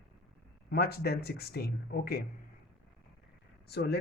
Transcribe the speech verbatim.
much than sixteen. Okay, so let's